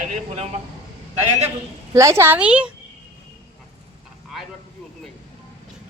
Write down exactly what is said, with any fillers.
લઈ ચાવી